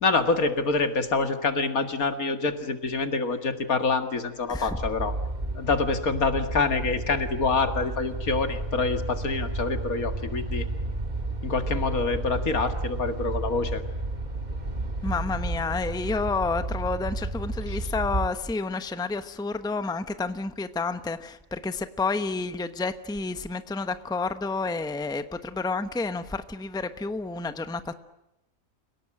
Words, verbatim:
No, no, potrebbe, potrebbe. Stavo cercando di immaginarmi gli oggetti semplicemente come oggetti parlanti senza una faccia, però. Dato per scontato il cane, che il cane ti guarda, ti fa gli occhioni, però gli spazzolini non ci avrebbero gli occhi, quindi in qualche modo dovrebbero attirarti e lo farebbero con la voce. Mamma mia, io trovo da un certo punto di vista sì uno scenario assurdo, ma anche tanto inquietante, perché se poi gli oggetti si mettono d'accordo e potrebbero anche non farti vivere più una giornata